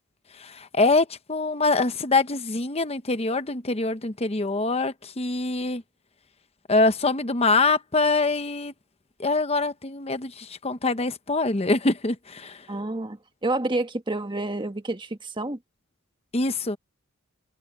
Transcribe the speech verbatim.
É tipo uma cidadezinha no interior do interior do interior que ah, some do mapa e eu agora tenho medo de te contar e dar spoiler. Ah, eu abri aqui pra eu ver, eu vi que é de ficção. Isso.